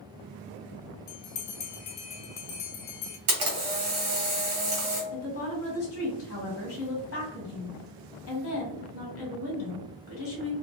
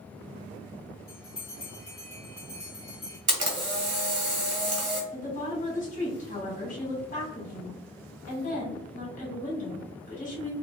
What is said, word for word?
At the bottom of the street, however, she looked back at him, and then, not at a window, but issuing